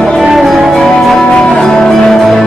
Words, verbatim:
(no speech)